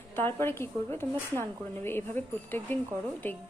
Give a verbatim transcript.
তারপরে কি করবে, তোমরা স্নান করে নেবে। এভাবে প্রত্যেক দিন করো, দেখবে